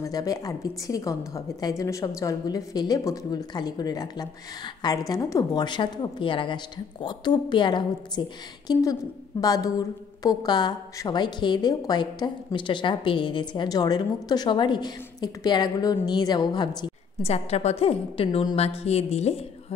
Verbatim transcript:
যাবে আর বিচ্ছিরি গন্ধ হবে, তাই জন্য সব জলগুলো ফেলে বোতলগুলো খালি করে রাখলাম। আর জানো তো বর্ষা তো পেয়ারা গাছটা কত পেয়ারা হচ্ছে, কিন্তু বাদুর পোকা সবাই খেয়ে দেও কয়েকটা মিস্টার সাহা পেরিয়ে গেছে। আর জ্বরের মুখ তো সবারই, একটু পেয়ারাগুলো নিয়ে যাব ভাবছি, যাত্রাপথে একটু নুন মাখিয়ে দিলে